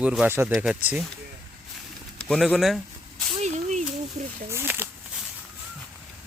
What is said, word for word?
পুর বাসা দেখাচ্ছি কোনে কোনে